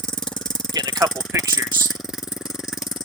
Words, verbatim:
get a couple pictures.